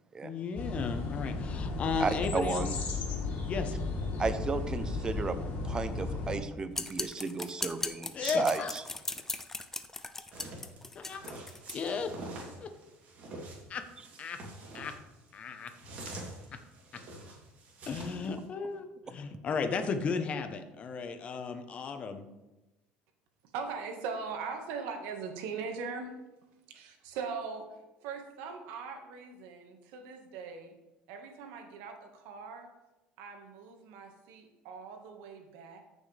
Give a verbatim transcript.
Yeah. Yeah. All right. Uh, I, anybody I else? Yes. I still consider a pint of ice cream to be a single serving yeah. size. Yeah. All right, that's a good habit. All right, um, Autumn. Okay, so I'll say like as a teenager. So for some odd reason, to this day, every time I get out the car, I move my seat all the way back